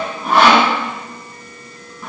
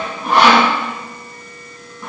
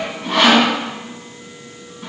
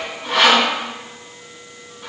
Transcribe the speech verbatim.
(no speech)